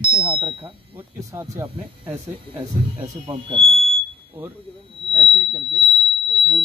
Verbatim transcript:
से हाथ रखा और इस हाथ से आपने ऐसे ऐसे ऐसे पंप करना है और ऐसे करके